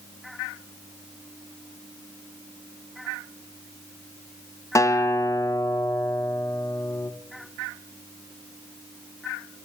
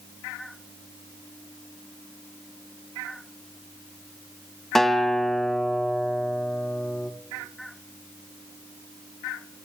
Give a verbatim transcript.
(no speech)